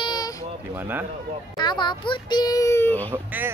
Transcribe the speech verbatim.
Di mana? Kawah Putih. Oh.